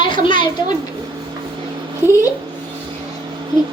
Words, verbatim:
Ay, kamay. Ito